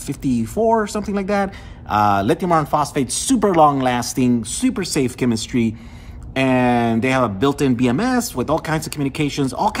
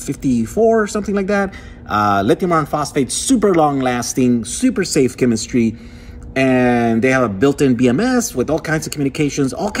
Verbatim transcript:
fifty-four or something like that. Uh, lithium iron phosphate, super long lasting, super safe chemistry. And they have a built-in B M S with all kinds of communications, all kinds